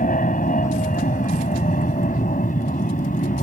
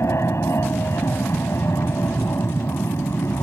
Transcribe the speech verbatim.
(no speech)